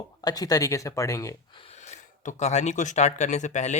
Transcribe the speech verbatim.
अच्छी तरीके से पढ़ेंगे। तो कहानी को स्टार्ट करने से पहले